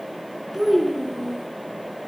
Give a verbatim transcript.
Do you